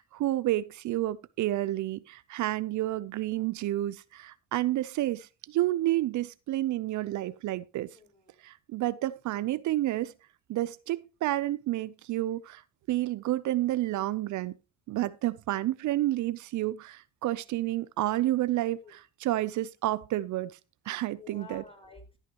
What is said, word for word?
who wakes you up early, hand you a green juice, and says, "You need discipline in your life like this." But the funny thing is, the strict parent make you feel good in the long run, but the fun friend leaves you questioning all your life choices afterwards. I think that.